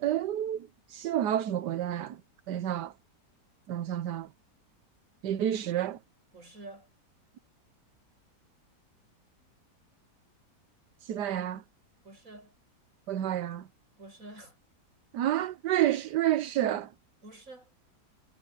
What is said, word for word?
嗯，西欧还有什么国家呀？等一下啊，让我想想，比利时、不是，西班牙、不是，葡萄牙不是，啊，瑞士、瑞士、不是，